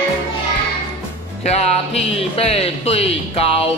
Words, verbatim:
倚天背对高。